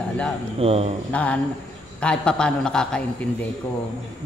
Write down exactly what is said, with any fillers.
Alam. Uh. Na, kahit pa paano nakakaintindi ko.